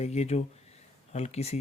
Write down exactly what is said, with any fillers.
ये जो हल्की सी